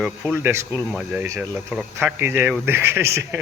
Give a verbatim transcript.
Full day સ્કૂલમાં જાય છે એટલે થોડોક થાકી જાય એવું દેખાય છે.